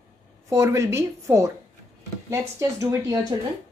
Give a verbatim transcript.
four will be four. Let's just do it here, children.